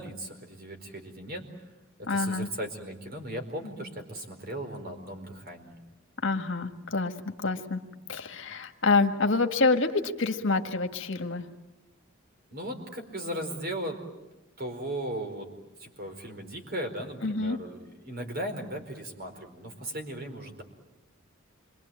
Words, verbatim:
длится, хотите верьте, хотите нет. Это Ага. созерцательное кино, но я помню то, что я посмотрел его на одном дыхании. Ага, классно, классно. А, а вы вообще любите пересматривать фильмы? Ну вот как из раздела того, вот, типа фильма "Дикая", да, Мгм. например, иногда иногда пересматриваю, но в последнее время уже да.